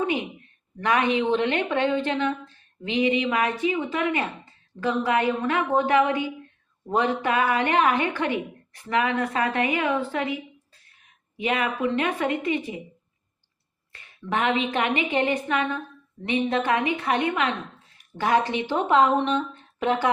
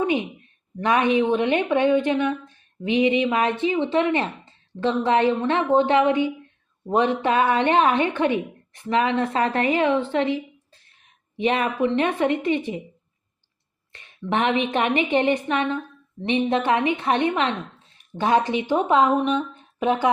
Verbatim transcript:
नाही उरले प्रयोजन. विहिरी माझी उतरण्या गंगा यमुना गोदावरी. वरता आल्या आहे खरी स्नान साधाये अवसरी. या पुण्य सरितेचे भाविकाने केले स्नान. निंदकाने खाली मान घातली तो पाहून. प्रकार